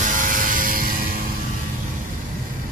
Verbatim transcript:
(no speech)